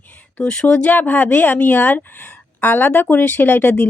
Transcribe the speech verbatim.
তো সোজাভাবে আমি আর আলাদা করে সেলাইটা দিলাম